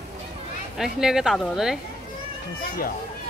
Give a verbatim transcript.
哎，那个大坨子的，很细啊。